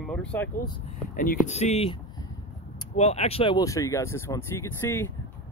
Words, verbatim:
motorcycles, and you can see, well, actually I will show you guys this one. So you can see